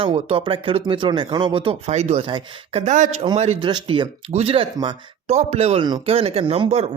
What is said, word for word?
આવો તો આપણા ખેડૂત મિત્રોને ઘણો બધો ફાયદો થાય. કદાચ અમારી દ્રષ્ટિએ ગુજરાતમાં ટોપ લેવલનું કહેવાય ને કે નંબર